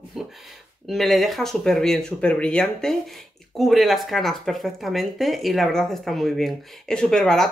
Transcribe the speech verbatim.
me le deja súper bien, súper brillante, cubre las canas perfectamente y la verdad está muy bien. Es súper barato.